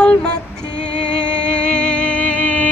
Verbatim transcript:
মাথে